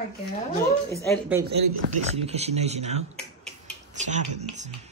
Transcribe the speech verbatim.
I guess. Babe, it's Ellie, babe, it's Ellie literally because she knows you now. That's what happens.